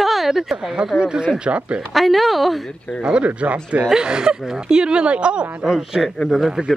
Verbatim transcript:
god. How come it doesn't drop it? I know. I would have dropped it. You'd have been like, oh. Oh shit, and then I forget.